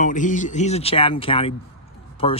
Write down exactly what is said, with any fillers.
He's, he's a Chatham County person.